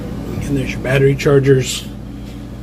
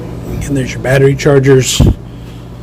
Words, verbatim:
And there's your battery chargers.